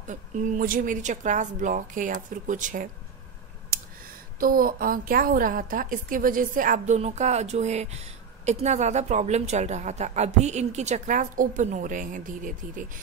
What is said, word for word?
मुझे मेरी चक्रास ब्लॉक है या फिर कुछ है। तो आ, क्या हो रहा था, इसकी वजह से आप दोनों का जो है इतना ज्यादा प्रॉब्लम चल रहा था। अभी इनकी चक्रास ओपन हो रहे हैं धीरे धीरे।